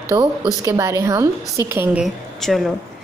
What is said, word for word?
तो उसके बारे हम सीखेंगे। चलो।